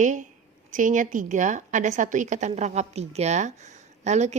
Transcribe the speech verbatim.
C-nya tiga, ada satu ikatan rangkap tiga, lalu